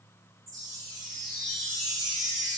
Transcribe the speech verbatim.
(no speech)